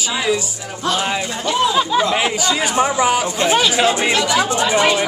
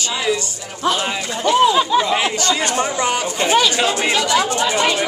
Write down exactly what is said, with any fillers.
She is my, oh, man, she is my rock. Okay. Tell me to keep on going.